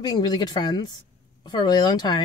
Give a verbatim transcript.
being really good friends for a really long time.